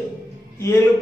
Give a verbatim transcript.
ஏழு